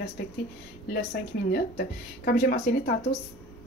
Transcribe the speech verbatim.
respecter le cinq minutes. Comme j'ai mentionné tantôt,